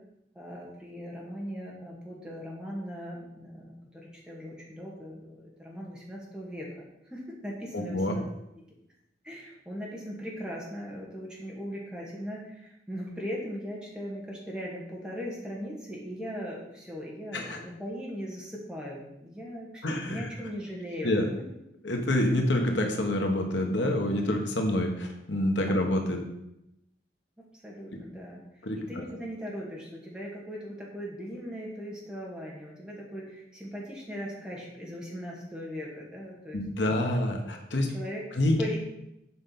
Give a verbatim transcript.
А, при романе, а, под роман, а, который читаю уже очень долго. Это роман восемнадцатого века, написанный в Ого! восемнадцатом веке. Он написан прекрасно, это очень увлекательно, но при этом я читаю, мне кажется, реально полторы страницы, и я всё, я в упоении засыпаю. Я ни о чём не жалею. Нет, это не только так со мной работает, да? Ой, не только со мной, м, так работает. Прек Абсолютно, да. И ты прекрасно. никуда не торопишься, у тебя какое-то вот такое длинное повествование, у тебя такой симпатичный рассказчик из восемнадцатого века, да, то есть Да, то есть человек с книги поэ